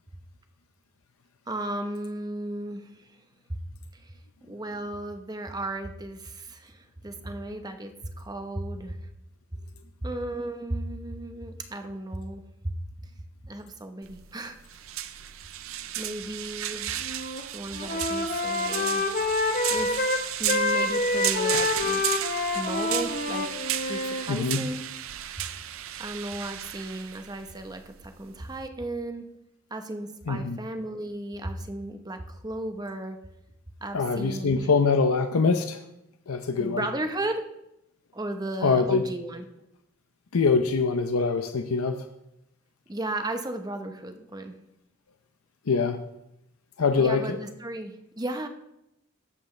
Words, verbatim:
Um, well, there are this this anime that it's called um I don't know. I have so many. Maybe one that I can say is maybe pretty like novel, like Jujutsu Kaisen. Hmm. I don't know. I've seen, as I said, like Attack on Titan. I've seen Spy Hmm. Family. I've seen Black Clover. I've Uh, have you seen Full seen Metal Alchemist? That's a good one. Brotherhood or Or the the O G one. the O G one is what I was thinking of. Yeah, I saw the Brotherhood one. Yeah. How'd you Yeah, like but the it? story, yeah,